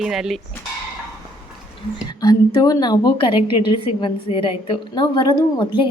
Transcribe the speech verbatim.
ನಲ್ಲಿ ಅಂತೂ ನಾವು ಕರೆಕ್ಟ್ ಅಡ್ರೆಸ್ಸಿಗೆ ಬಂದು ಸೇರಾಯಿತು. ನಾವು ಬರೋದು ಮೊದಲೇ